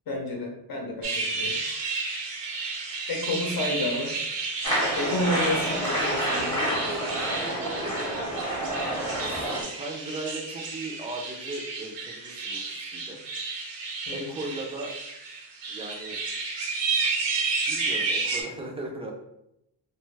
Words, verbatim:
Bence de. Ben de ben de düşünüyorum. Ekomuz hala var. Ekomuz Kendri'yle çok iyi adeti ölçekli ikisiyle. Eko'yla da yani bilmiyorum Eko'yla